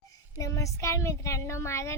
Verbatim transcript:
नमस्कार मित्रांनो, माझं